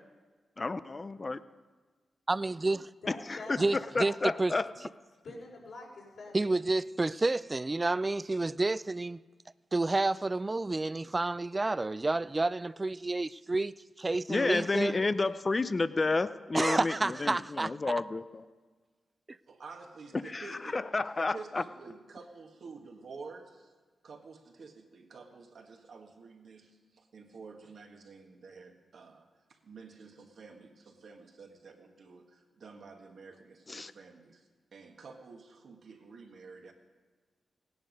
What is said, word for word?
I don't know, like. I mean, just, just, just the. Pers- he was just persistent. You know what I mean? She was dissing him through half of the movie, and he finally got her. Y'all, y'all didn't appreciate Screech chasing. Yeah, Lisa? And then he ended up freezing to death. You know what I mean? And then, you know, it's all good. Honestly, statistically, statistically, couples who divorce, couples statistically, couples. I just I was reading this in Forbes magazine. They had uh, mentioned some family, some family studies that were do, done by the American Institute of Families, and couples who get remarried